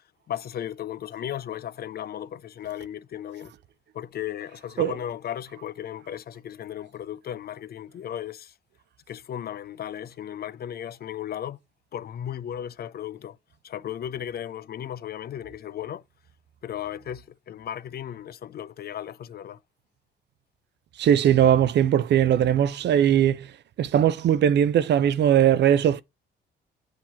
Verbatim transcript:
vas a salir tú con tus amigos, lo vais a hacer en plan modo profesional, invirtiendo bien. Porque, o sea, si lo pongo claro es que cualquier empresa, si quieres vender un producto, el marketing, tío, es, es que es fundamental, ¿eh? Si en el marketing no llegas a ningún lado, por muy bueno que sea el producto. O sea, el producto tiene que tener unos mínimos, obviamente, tiene que ser bueno, pero a veces el marketing es lo que te llega lejos de verdad. Sí, sí, no vamos cien por ciento, lo tenemos ahí, estamos muy pendientes ahora mismo de redes sociales